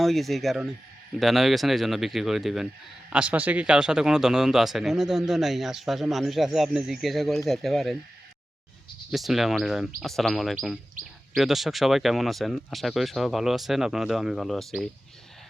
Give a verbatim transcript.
হয়ে গেছে এই কারণে দেনা হয়ে গেছেন এই জন্য বিক্রি করে দিবেন। আশপাশে কি কারোর সাথে কোনো দ্বন্দ্ব আছে? কোনো দ্বন্দ্ব নাই, আশপাশে মানুষ আছে, আপনি জিজ্ঞাসা করে যেতে পারেন। বিসমিল্লাহির রহমানির রহিম। আসসালামু আলাইকুম প্রিয় দর্শক, সবাই কেমন আছেন? আশা করি সবাই ভালো আছেন, আপনাদের আমি ভালো আছি।